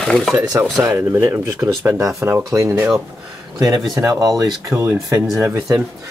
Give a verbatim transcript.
I'm going to take this outside in a minute. I'm just going to spend half an hour cleaning it up, clean everything out, all these cooling fins and everything.